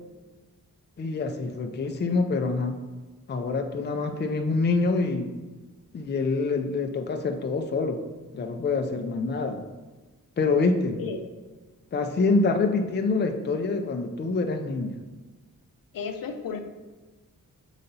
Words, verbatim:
Y así fue que hicimos, pero ajá, ahora tú nada más tienes un niño y, y él le, le toca hacer todo solo, ya no puede hacer más nada. Pero viste, Sí. está haciendo, está repitiendo la historia de cuando tú eras niña. Eso es culpa